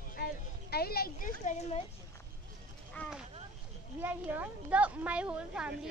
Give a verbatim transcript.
I, I like this very much, and we are here. The my whole family